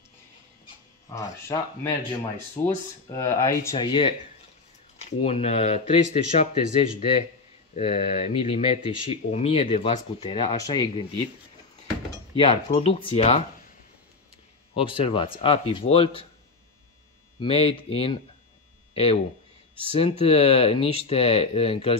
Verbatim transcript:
Așa, mergem mai sus. Aici e un trei sute șaptezeci de milimetri și o mie de vați puterea, așa e gândit. Iar producția, observați, Apivolt Made in E U. Sunt niște încălziri